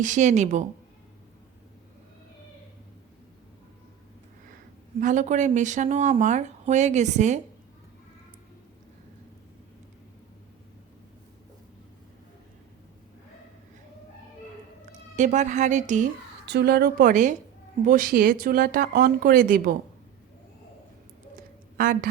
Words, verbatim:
মিশিয়ে নিব। ভালো করে মেশানো আমার হয়ে গেছে। এবার হাঁড়িটি চুলার উপরে বসিয়ে চুলাটা অন করে দিব আর